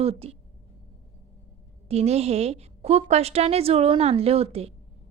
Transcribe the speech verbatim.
होती. तिने हे खूप कष्टाने जुळवून आणले होते.